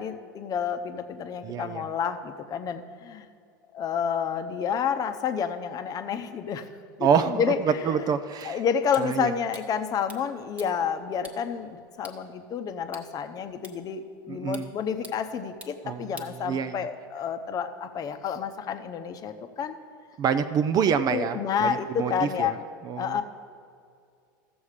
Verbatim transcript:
tinggal pinter-pinternya Iya kita iya. ngolah gitu kan dan, eee, dia rasa jangan yang aneh-aneh gitu. Oh, Jadi betul betul. jadi kalau Nah, iya. misalnya ikan salmon, ya biarkan salmon itu dengan rasanya gitu, jadi dimod Mhm. modifikasi dikit tapi Oh, jangan iya sampai, iya. eee, tera apa ya, kalau masakan Indonesia itu kan Banyak bumbu ya, Mbak, ya? bumbunya Banyak itu kan dimodif ya? ya heeh. Oh.